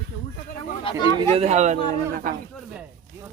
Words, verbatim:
এই ভিডিওতে আবার না